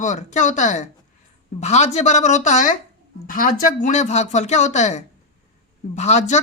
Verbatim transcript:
बराबर क्या होता है, भाज्य बराबर होता है भाजक गुणे भागफल। क्या होता है, भाजक